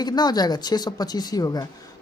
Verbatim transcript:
कितना हो जाएगा, छः सौ पच्चीस ही होगा।